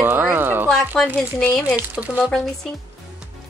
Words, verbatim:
Wow. Orange and black one, his name is, flip him over, let me see.